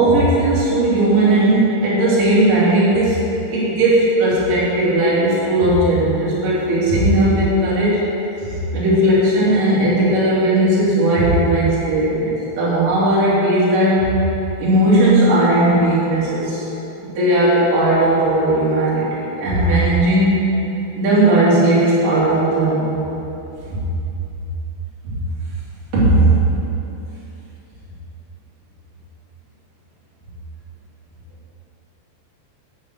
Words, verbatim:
It feels so human, and at the same time it is it gives perspective. Life is full of challenges, but facing them with courage, reflection, and ethical awareness is what defines greatness. The Mahabharata teaches that emotions aren't weaknesses, they are a part of our humanity, and managing them wisely is part of dharma.